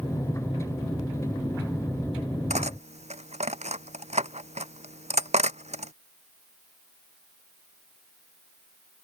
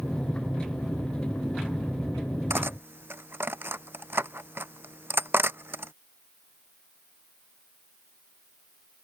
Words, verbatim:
(no speech)